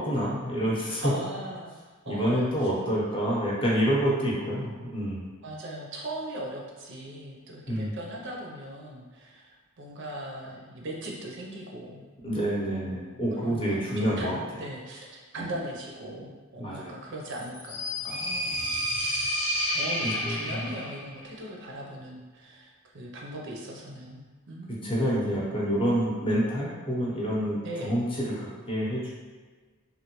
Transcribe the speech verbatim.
'없구나.' 이러면서 '이번엔 또 어떨까?' 약간 이런 것도 있고요. 음. 맞아요. 처음이 어렵지 또 이렇게 몇 음. 번 하다 보면 뭔가 이 맷집도 생기고 네네네. 어 그거 되게 그러면 좀 중요한 것 단 같아요. 네 단단해지고 어 약간 맞아요. 그러지 않을까. 아. 경험이 참 그리고 중요하네요, 이런 거 태도를 바라보는 그 방법에 있어서는. 그 제가 음. 인제 약간 요런 멘탈 혹은 이런 네. 경험치를 갖게 해 준